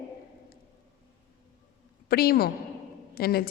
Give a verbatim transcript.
primo en el